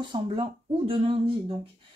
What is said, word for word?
semblant ou de non-dit. Donc